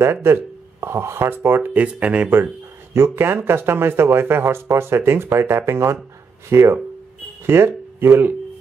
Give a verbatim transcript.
that the hotspot is enabled. You can customize the Wi-Fi hotspot settings by tapping on here. Here you will